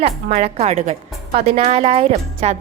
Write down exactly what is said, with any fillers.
മഴക്കാടുകൾ, പതിനാലായിരം ചതുര